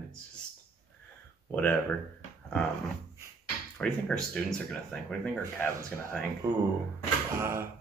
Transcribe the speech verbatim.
It's just whatever. Um, what do you think our students are gonna think? What do you think our cabin's gonna think? Ooh, uh,